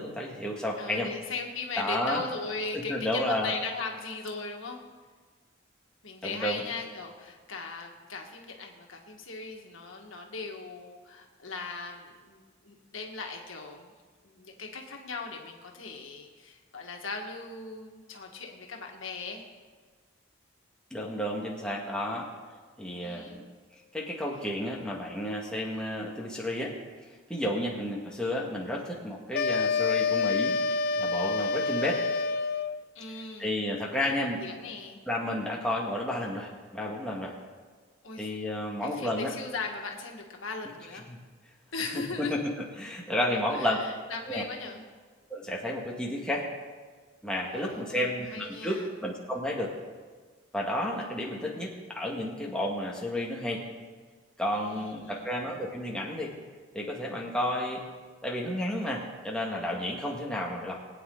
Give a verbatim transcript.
tự giới thiệu sau hai Ờ, năm. để xem phim này đến đâu Đó, rồi, cái vị đúng nhân vật rồi. này đang làm gì rồi, đúng không? Mình thấy Đúng, hay đúng. nha, kiểu, cả cả phim điện ảnh và cả phim series thì nó nó đều là, ừm, đem lại, kiểu, những cái cách khác nhau để mình có thể, gọi là, giao lưu, trò chuyện với cả bạn bè ấy. Đúng, đúng, chính xác, đó. Thì, ờ, Ừm. cái cái câu chuyện á mà bạn, a, xem, ơ, ti vi series á, ví dụ nha, mình hồi xưa á, mình rất thích một cái, a, series của Mỹ là bộ, à, Breaking Bad. Ừm, Thì, à, thật ra nha, biết nè. là mình đã coi bộ đó ba lần rồi, ba bốn lần rồi. Ôi, Thì, ờ, mỗi cái một phim lần đấy á siêu dài mà bạn xem được cả ba lần rồi á? Thật ra thì mỗi một lần Đam mê quá nhỉ? mình sẽ thấy một cái chi tiết khác, mà cái lúc mình xem Ồ, hay lần trước nha. mình sẽ không thấy được. Và đó là cái điểm mình thích nhất ở những cái bộ mà series nó hay. Còn thật Ừm. ra nói về phim điện ảnh đi, thì có thể bạn coi tại vì nó ngắn mà, cho nên là đạo diễn không thể nào mà lặp